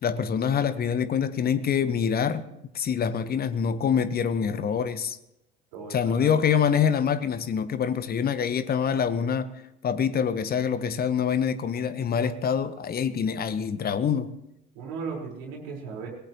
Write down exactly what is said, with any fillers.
Las personas a la final de cuentas tienen que mirar si las máquinas no cometieron errores. O sea, no digo que ellos manejen la máquina, sino que, por ejemplo, si hay una galleta mala, una papita, lo que sea, lo que sea, una vaina de comida en mal estado, ahí, ahí tiene, ahí entra uno. Uno lo que tiene que saber